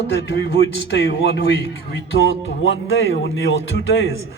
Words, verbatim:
that we would stay one week. We thought one day only or two days.